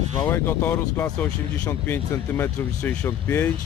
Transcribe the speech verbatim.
Z małego toru z klasy osiemdziesiąt pięć centymetrów i sześćdziesiąt pięć